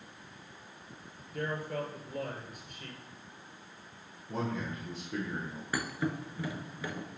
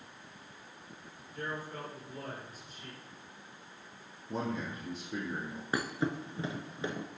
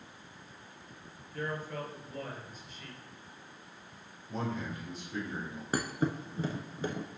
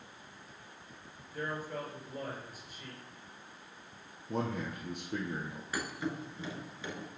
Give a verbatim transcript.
Darrow felt the blood in his cheek. One hand he was figuring over.